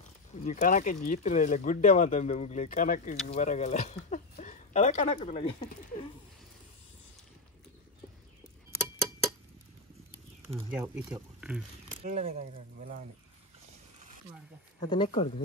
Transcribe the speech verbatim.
ये कनक जीत रहे गुड्डे माता मुगले कनक बरगल अरे कनक तो लगे जाओ इचो मिलाने का मिलाने आता नेक कर